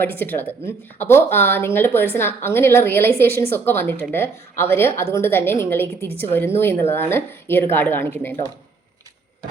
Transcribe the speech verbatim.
പഠിച്ചിട്ടുള്ളത്. അപ്പോൾ നിങ്ങളുടെ പേഴ്സൺ അങ്ങനെയുള്ള റിയലൈസേഷൻസ് ഒക്കെ വന്നിട്ടുണ്ട്. അവർ അതുകൊണ്ട് തന്നെ നിങ്ങളിലേക്ക് തിരിച്ചു വരുന്നു എന്നുള്ളതാണ് ഈ ഒരു കാർഡ് കാണിക്കുന്നത് കേട്ടോ.